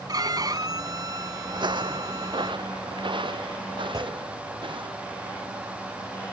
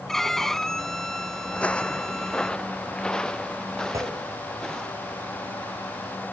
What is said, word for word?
(no speech)